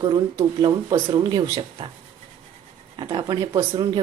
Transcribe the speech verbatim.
करून तूप लावून पसरवून घेऊ शकता. आता आपण हे पसरून घेऊ.